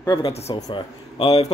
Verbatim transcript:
Where have I got to so far? Uh, I've got